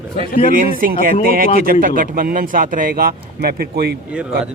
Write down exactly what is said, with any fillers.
वीरेंद्र सिंह कहते हैं कि जब तक गठबंधन साथ रहेगा मैं फिर कोई